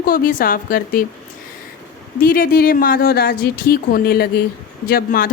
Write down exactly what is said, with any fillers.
को भी साफ करते। धीरे धीरे माधवदास जी ठीक होने लगे। जब माधव